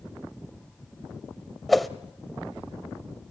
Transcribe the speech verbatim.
(no speech)